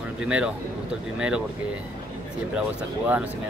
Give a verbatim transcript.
Bueno, el primero, me gustó el primero porque siempre hago esta jugada, no se me